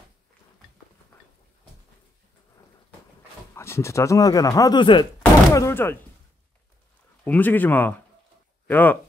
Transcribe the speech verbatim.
아, 진짜 짜증나게 하나. 하나 둘 셋. 하나 둘 셋. 움직이지 마. 야.